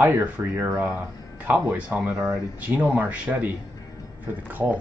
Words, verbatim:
Hire for your uh, Cowboys helmet already. Gino Marchetti for the Colts.